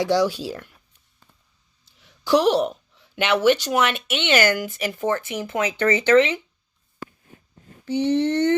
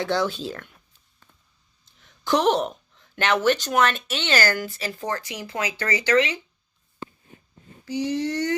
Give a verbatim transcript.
go here. Cool. Now, which one ends in fourteen point three three?